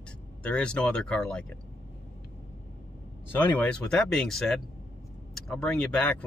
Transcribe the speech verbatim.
There is no other car like it. So anyways, with that being said, I'll bring you back